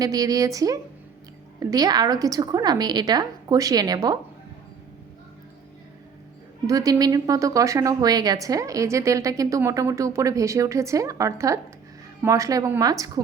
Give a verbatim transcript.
দিয়ে দিয়েছি, দিয়ে আরও কিছুক্ষণ আমি এটা কষিয়ে নেব। দুই তিন মিনিট মতো কষানো হয়ে গেছে। এই যে তেলটা কিন্তু মোটামুটি উপরে ভেসে উঠেছে, অর্থাৎ মশলা এবং মাছ খুব